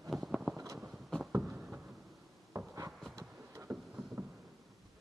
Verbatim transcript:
(no speech)